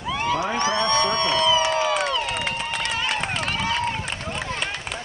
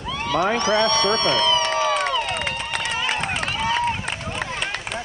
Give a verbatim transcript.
Minecraft Circle.